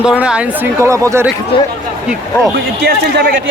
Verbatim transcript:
ধরনের আইন শৃঙ্খলা বজায় রেখেছে কি ও টিয়ারশেল যাবে